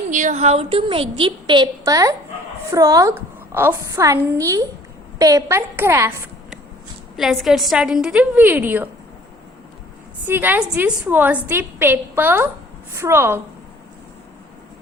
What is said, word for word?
You how to make the paper frog of funny paper craft. Let's get started into the video. See guys, this was the paper frog.